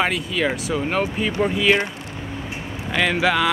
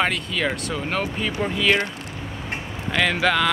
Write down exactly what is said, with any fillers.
Nobody here, so no people here, and uh,